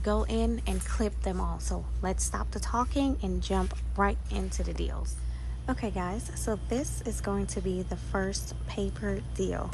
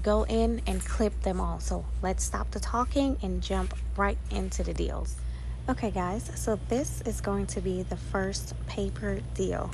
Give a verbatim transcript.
go in and clip them all. So let's stop the talking and jump right into the deals. Okay guys, so this is going to be the first paper deal.